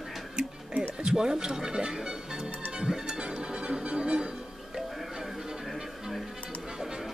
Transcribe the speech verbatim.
Hey, that's what I'm talking about.